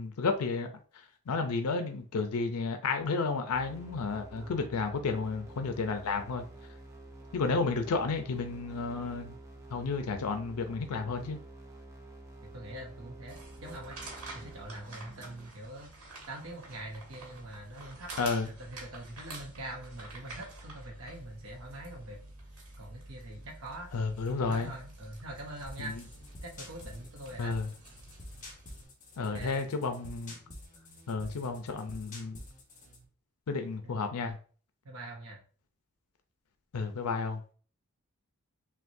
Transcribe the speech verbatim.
Gấp thì nói làm gì nữa, kiểu gì thì ai cũng thế thôi, không là ai cũng hả, cứ việc nào có tiền mà có nhiều tiền là làm thôi. Chứ còn nếu mà mình được chọn ấy thì mình ờ, hầu như chả chọn việc mình thích làm hơn chứ. Thì tôi nghĩ là tôi cũng thế, giống ông ấy, mình sẽ chọn làm công nghệ thông tin kiểu tám tiếng một ngày này kia, nhưng mà nó lương thấp, Ờ, từ từ từ từ mình sẽ lên lên cao, nhưng mà kiểu mình thích cái công việc đấy mình sẽ thoải mái công việc, còn cái kia thì chắc khó. ờ, ừ, đúng rồi. Thôi, ừ, thôi cảm ơn ông Ừ. nha, chắc tôi quyết định của tôi rồi đó. Ờ, ờ, Ok, thế chúc ông, ờ, chúc ông chọn quyết định phù hợp nha. bye bye ông nha. Ừ, bye bye ông.